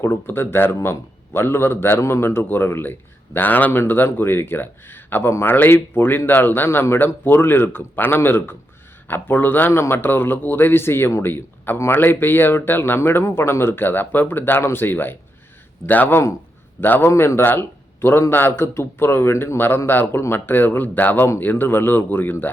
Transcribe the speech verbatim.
கொடுப்பது தர்மம். வள்ளுவர் தர்மம் என்று கூறவில்லை, தானம் என்று தான் கூறியிருக்கிறார். அப்போ மழை பொழிந்தால்தான் நம்மிடம் பொருள் இருக்கும், பணம் இருக்கும். அப்பொழுதுதான் நம் மற்றவர்களுக்கு உதவி செய்ய முடியும். அப்போ மழை பெய்யாவிட்டால் நம்மிடமும் பணம் இருக்காது. அப்போ எப்படி தானம் செய்வாய்? தவம் தவம் என்றால் துறந்தார்க்கு துப்புரவு வேண்டின் மறந்தார்க்குள் மற்றையவர்கள் தவம் என்று வள்ளுவர் கூறுகின்றார்.